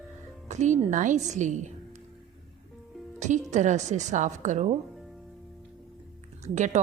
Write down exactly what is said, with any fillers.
Clean nicely, ठीक तरह से साफ करो। गेट